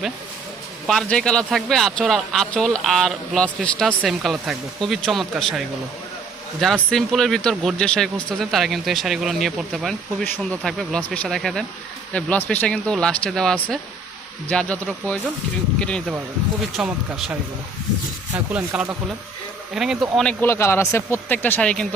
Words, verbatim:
পার যে কালার থাকবে আঁচল আর আঁচল আর ব্লাউজ পিসটা সেম কালার থাকবে। খুবই চমৎকার শাড়িগুলো। যারা সিম্পলের ভিতর গর্জিয়াস শাড়ি খুঁজতেছেন তারা কিন্তু এই শাড়িগুলো নিয়ে পড়তে পারেন। খুবই সুন্দর থাকবে। ব্লাউজ পিসটা দেখা দেন। এই ব্লাউজ পিসটা কিন্তু লাস্টে দেওয়া আছে, যার যতটুকু প্রয়োজন কেটে নিতে পারবেন। খুবই চমৎকার শাড়িগুলো। হ্যাঁ খুলেন, কালারটা খুলেন। এখানে কিন্তু অনেকগুলো কালার আছে, প্রত্যেকটা শাড়ি কিন্তু